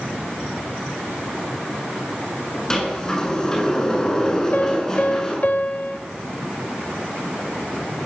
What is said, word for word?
(no speech)